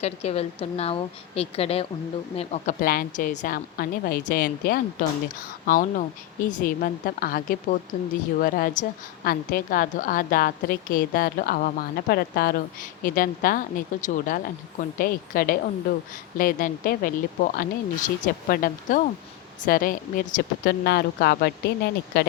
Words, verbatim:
ఎక్కడికి వెళ్తున్నావు? ఇక్కడే ఉండు, మేము ఒక ప్లాన్ చేశాం అని వైజయంతి అంటోంది. అవును, ఈ సీమంతం ఆగిపోతుంది యువరాజ్. అంతేకాదు ఆ దాత్రి కేదార్లు అవమానపడతారు. ఇదంతా నీకు చూడాలనుకుంటే ఇక్కడే ఉండు, లేదంటే వెళ్ళిపో అని నిషి చెప్పడంతో, సరే మీరు చెప్తున్నారు కాబట్టి నేను ఇక్కడే